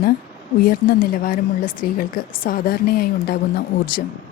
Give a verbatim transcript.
ഉയർന്ന നിലവാരമുള്ള സ്ത്രീകൾക്ക് സാധാരണയായി ഉണ്ടാകുന്ന ഊർജം.